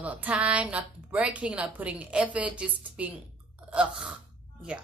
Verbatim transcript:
No time, not working, not putting effort, just being ugh. Yeah.